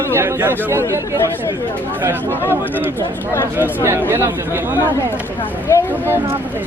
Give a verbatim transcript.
Gel gel gel. Gel gel gel. Gel gel amca gel.